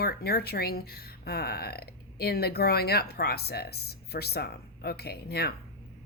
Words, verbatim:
more nurturing uh, in the growing up process for some. Okay, now